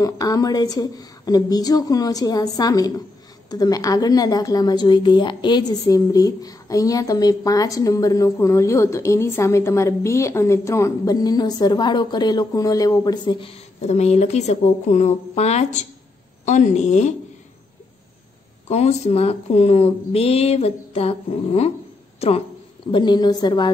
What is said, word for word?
આ મળે છે અને બીજો ખૂણો છે આ સામેનો. તો તમે આગળના દાખલામાં જોઈ ગયા એ જ સેમ રીત અહીંયા તમે પાંચ નંબરનો ખૂણો લ્યો તો એની સામે તમારે બે અને ત્રણ બંનેનો સરવાળો કરેલો ખૂણો લેવો પડશે. તો તમે અહીં લખી શકો ખૂણો પાંચ અને કૌંસમાં ખૂણો બે વત્તા ખૂણો ત્રણ બંનેનો સરવાળો